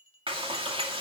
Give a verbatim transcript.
(no speech)